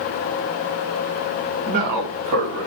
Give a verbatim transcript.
Now, Cartwright.